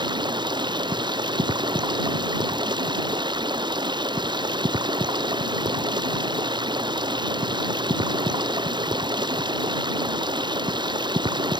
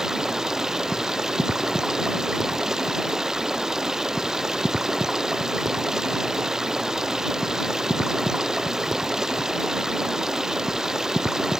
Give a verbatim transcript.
(no speech)